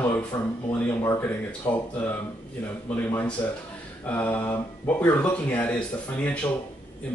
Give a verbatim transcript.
From Millennial Marketing. It's called um, you know, Millennial Mindset. Um, what we were looking at is the financial